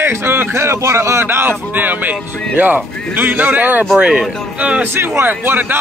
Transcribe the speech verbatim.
Uh, Cub bought a uh, dog from D M X. Yeah. Do you know that? Thoroughbred. Uh, she right, bought a dog.